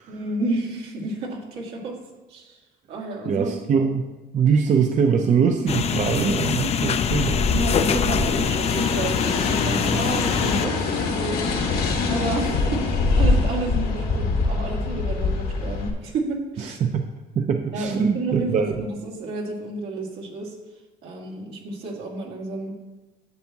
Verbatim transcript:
Hm, ja, durchaus. Ah, Ja, es also, ist nur ein düsteres Thema. Es ist eine lustige Frage, aber ein düsteres Thema. ja, auf jeden Fall. Auf jeden Fall. Ähm, aber alles, alles gut. Auch alle Tiere werden irgendwann sterben. Ja, ich bin auf jeden Fall froh, Leider. dass das relativ unrealistisch ist. Ähm, ich müsste jetzt auch mal langsam